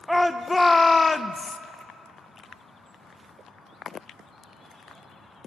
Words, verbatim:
Advance!